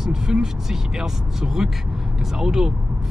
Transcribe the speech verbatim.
fünfzig erst zurück. Das Auto